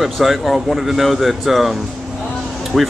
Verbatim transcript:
Website. I wanted to know that um, we've